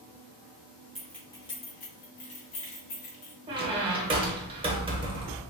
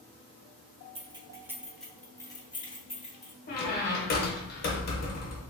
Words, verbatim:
(no speech)